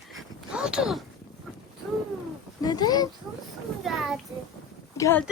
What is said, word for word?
Ne oldu? Neden? Otobüs mü geldi? Geldi.